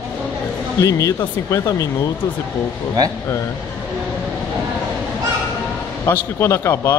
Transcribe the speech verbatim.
Limita cinquenta minutos e pouco. É? É. Acho que quando acabar